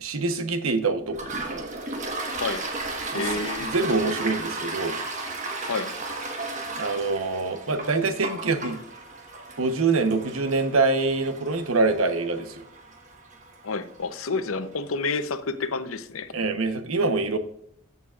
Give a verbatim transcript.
知りすぎていた男っていうのはい、えー、全部面白いんですけど、はい、あのまあ、大体せんきゅうひゃくごじゅうねんろくじゅうねんだいの頃に撮られた映画ですよ。はい、あ、すごいですね。本当名作って感じですね。えー、名作。今も色